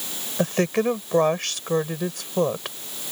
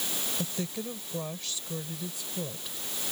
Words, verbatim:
A thicket of brush skirted its foot.